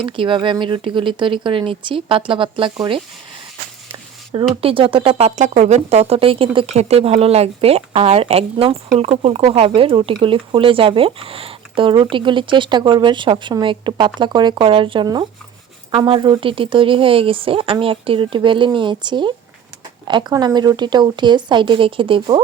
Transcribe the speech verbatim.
কিভাবে আমি রুটিগুলি তৈরি করে নিচ্ছি পাতলা পাতলা করে। রুটি যতটা পাতলা করবেন ততটাই কিন্তু খেতে ভালো লাগবে আর একদম ফুলকো ফুলকো হবে, রুটিগুলি ফুলে যাবে। তো রুটিগুলি চেষ্টা করবেন সবসময় একটু পাতলা করে করার জন্য। আমার রুটিটি তৈরি হয়ে গেছে, আমি একটি রুটি বেলে নিয়েছি। এখন আমি রুটিটা উঠিয়ে সাইডে রেখে দেব।